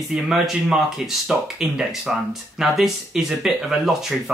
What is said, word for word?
is the Emerging Market Stock Index Fund. Now this is a bit of a lottery fund.